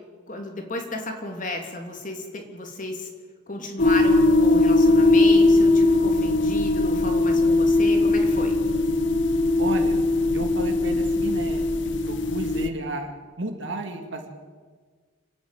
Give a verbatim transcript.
Quando depois dessa conversa, vocês te vocês continuaram com o relacionamento, seu tio ficou ofendido, não falou mais com você, como é que foi? Olha, eu falei com ele assim, né, eu propus ele a mudar e fazer